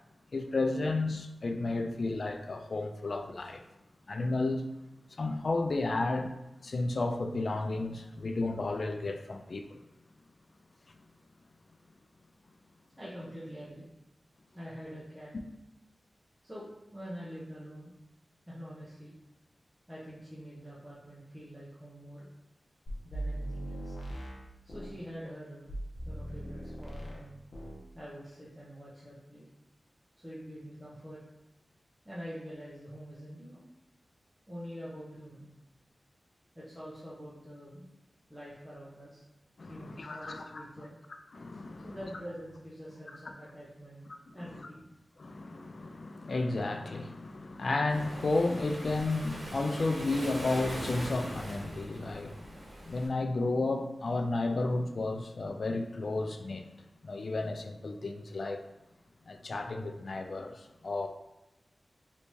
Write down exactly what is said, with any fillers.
His presence, it made feel like a home full of life. Animals, somehow they add sense of belongings we don't always get from people. I completely agree. I had a cat. So when I lived alone, and honestly, I think she made the apartment feel like home more than anything else. So she had her, you know, favorite spot, and I would sit and watch her play. So it gave me comfort, and I realized home isn't, you know, only about human. It's also about the life around us, even small creature. So their presence gives a sense of attachment and routine. Exactly. And home, it can also be about sense of community. Like when I grew up, our neighborhoods was uh, very close knit. You know, even a simple things like uh, chatting with neighbors or